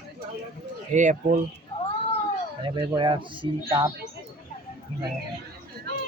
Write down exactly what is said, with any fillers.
A apple, and a paper C cup.